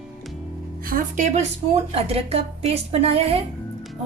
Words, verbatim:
half table spoon अदरक का paste बनाया है